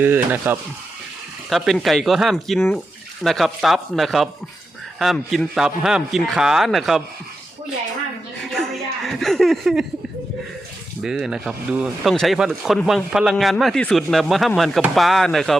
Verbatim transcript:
เออนะครับถ้าเป็นไก่ก็ห้ามกินนะครับตับนะครับห้ามกินตับห้ามกินขานะครับผู้ใหญ่ห้ามกินเคี้ยวไม่ได้เด้อนะครับดูต้องใช้คนพลังงานมากที่สุดนะมาห้ามหันกับปลานะครับ